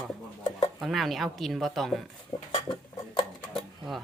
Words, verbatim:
บางหน้านี่เอากินบ่ต้อง